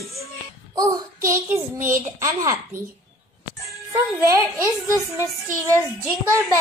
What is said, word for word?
Oh, cake is made and happy. From where is this mysterious jingle bell?